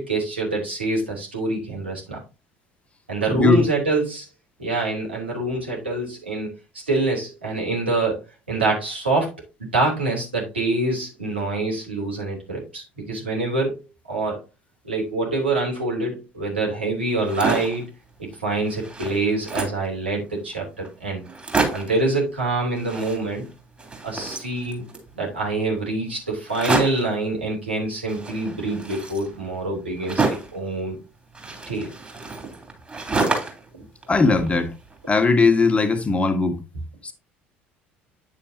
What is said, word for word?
gesture that says the story can rest now. And the room Beautiful. settles, yeah, in, and the room settles in stillness, and in the in that soft darkness, the day's noise loosen its grips. Because whenever, or like whatever unfolded, whether heavy or light, it finds its place as I let the chapter end. And there is a calm in the moment, a scene that I have reached the final line and can simply breathe before tomorrow begins its own tale. I love that. Every day is like a small book